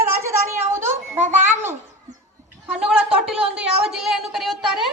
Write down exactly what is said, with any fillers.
ರಾಜಧಾನಿ ಯಾವುದು? ಬಾದಾಮಿ. ಹಣ್ಣುಗಳ ತೊಟ್ಟಿಲು ಎಂದು ಯಾವ ಜಿಲ್ಲೆಯನ್ನು ಕರೆಯುತ್ತಾರೆ?